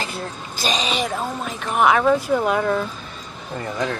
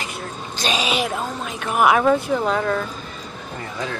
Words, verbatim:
You're dead. Oh my god. I wrote you a letter. Oh, yeah, letter.